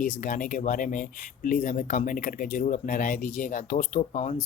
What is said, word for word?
इस गाने के बारे में प्लीज़ हमें कमेंट करके ज़रूर अपना राय दीजिएगा। दोस्तों पवन